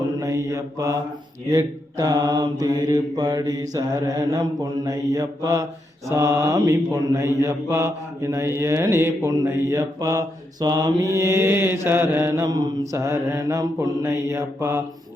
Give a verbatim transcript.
பொன்னையப்பா எட்டாம் திருப்படி சரணம் பொன்னையப்பா சாமி பொன்னையப்பா இணையனே பொன்னையப்பா சுவாமியே சரணம் சரணம் பொன்னையப்பா